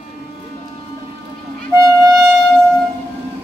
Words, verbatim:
(no speech)